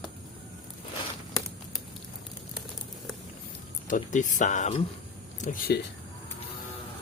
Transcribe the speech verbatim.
ต้นที่สามโอเค